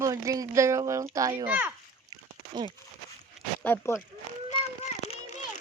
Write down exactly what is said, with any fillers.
Oh, dalawa lang tayo. Mm. Ay, Paul.